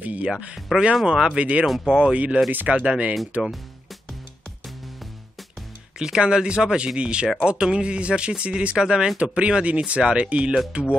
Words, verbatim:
via. Proviamo a vedere un po' il riscaldamento. Cliccando al di sopra ci dice otto minuti di esercizi di riscaldamento prima di iniziare il tuo